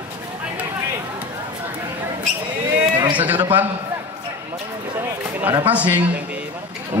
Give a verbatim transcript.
Dorong saja ke depan. Ada passing.